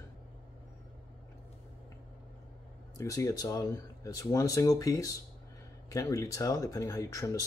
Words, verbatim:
You can see it's all, it's one single piece. Can't really tell depending on how you trim this